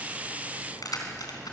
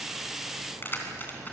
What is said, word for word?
(no speech)